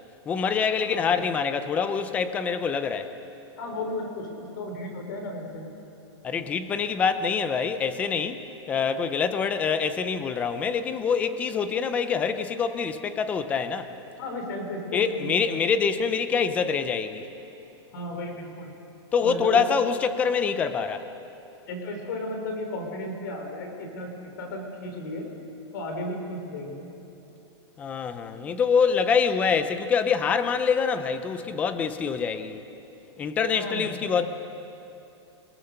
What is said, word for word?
वो मर जाएगा लेकिन हार नहीं मानेगा, थोड़ा वो उस टाइप का मेरे को लग रहा है। हाँ वो कुछ कुछ तो ढीठ होते हैं ना वैसे। अरे ढीठ पने की बात नहीं है भाई, ऐसे नहीं, आ, कोई गलत वर्ड ऐसे नहीं बोल रहा हूँ मैं, लेकिन वो एक चीज़ होती है ना भाई कि हर किसी को अपनी रिस्पेक्ट का तो होता है ना। हाँ ए, मेरे मेरे देश में मेरी क्या इज्जत रह जाएगी। हाँ भाई बिल्कुल। तो वो थोड़ा सा उस चक्कर में नहीं कर पा रहा। एक तो इसको मतलब ये कॉन्फिडेंस भी आ रहा है कि इतना इतना तक खींच लिए तो आगे भी खींच देंगे। हाँ हाँ, नहीं तो वो लगा ही हुआ है ऐसे, क्योंकि अभी हार मान लेगा ना भाई तो उसकी बहुत बेइज्जती हो जाएगी इंटरनेशनली, उसकी बहुत